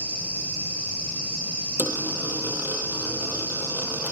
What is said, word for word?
(no speech)